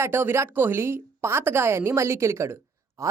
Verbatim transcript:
అటో విరాట్ కోహ్లీ పాత గాయాన్ని మళ్ళీ కెలికాడు.